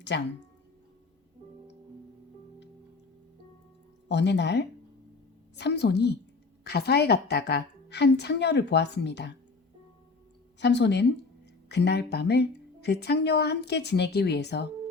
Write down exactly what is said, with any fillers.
장. 어느 날 삼손이 가사에 갔다가 한 창녀를 보았습니다. 삼손은 그날 밤을 그 창녀와 함께 지내기 위해서